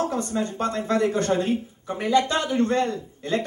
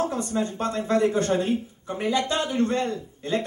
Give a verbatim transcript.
comme sur Magic Bot en train de faire des cochonneries, comme les lecteurs de nouvelles. Les lecteurs